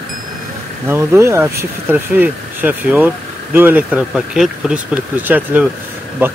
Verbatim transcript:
На воду общий фитрофи шафиор, до электропакет, плюс переключатель